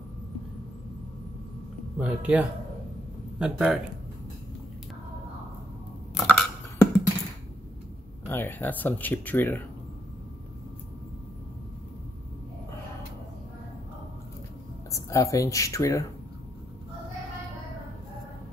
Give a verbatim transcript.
But yeah, not bad. Alright, that's some cheap tweeter. It's half inch tweeter.